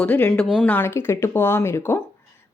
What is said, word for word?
போது ரெண்டு மூணு நாளைக்கு கெட்டு போகாமல் இருக்கும்.